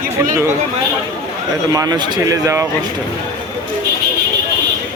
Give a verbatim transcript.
কিন্তু এত মানুষ ঠেলে যাওয়া কষ্ট।